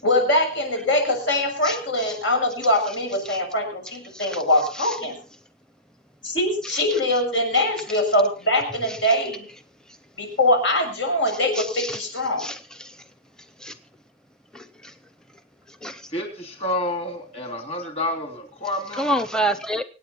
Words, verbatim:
Well, back in the day, because Sam Franklin, I don't know if you are familiar with Sam Franklin, she used to sing with Walter Hawkins. She, she lives in Nashville, so back in the day, before I joined, they were fifty strong. fifty strong and one hundred dollars a choir member? Come on, Five Stick.